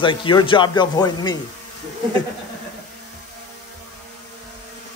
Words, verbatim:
It's like your job to avoid me.